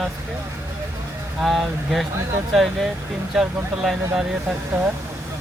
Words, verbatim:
আজকে আর গ্যাস নিতে চাইলে তিন চার ঘন্টা লাইনে দাঁড়িয়ে থাকতে হয়।